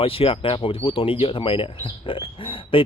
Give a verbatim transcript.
ร้อยเชือกนะผมจะพูดตรงนี้เยอะทำไมเนี่ยติด